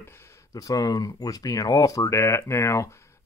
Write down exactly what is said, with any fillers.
the phone was being offered at. Now,